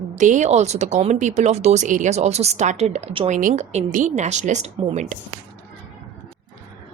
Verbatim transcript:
they also, the common people of those areas also started joining in the nationalist movement.